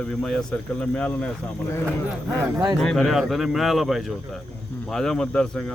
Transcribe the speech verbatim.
विमा या सर्कलला मिळाला नाही असं आम्हाला खऱ्या अर्थाने मिळायला पाहिजे होता. माझ्या मतदारसंघात